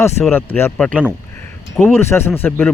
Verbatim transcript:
మహాశివరాత్రి ఏర్పాట్లను కొవ్వూరు శాసనసభ్యులు